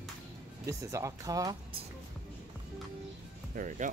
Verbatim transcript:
This is our cart. There we go.